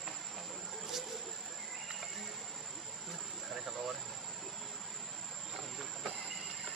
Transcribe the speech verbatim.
Cái này thật to đấy.